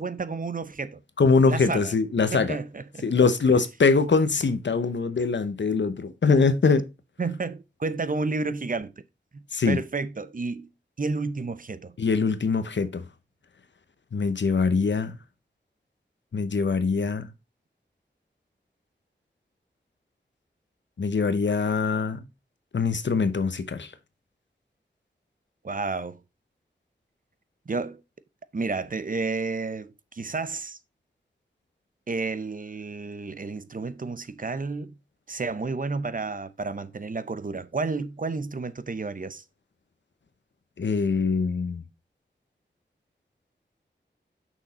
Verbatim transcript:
cuenta como un objeto. Como un La objeto, saga. sí, la saga. Sí, los, los pego con cinta uno delante del otro. Cuenta como un libro gigante. Sí, Perfecto. Y, y el último objeto. y el último objeto. Me llevaría, me llevaría, me llevaría un instrumento musical. Wow. Yo, mira, te- eh, quizás el, el instrumento musical sea muy bueno para, para mantener la cordura. ¿Cuál, cuál instrumento te llevarías? Eh,